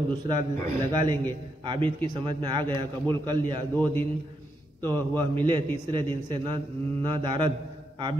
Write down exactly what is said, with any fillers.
दूसरा लगा लेंगे। आबिद की समझ में आ गया, कबूल कर लिया। दो दिन तो वह मिले, तीसरे दिन से न न दारद